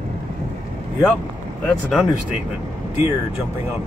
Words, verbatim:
Yep, that's an understatement. Deer jumping on